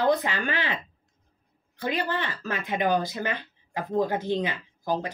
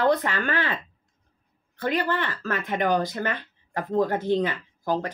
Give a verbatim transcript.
เขาสามารถเขาเรียกว่ามาทาดอร์ใช่ไหมกับวัวกระทิงอ่ะของประ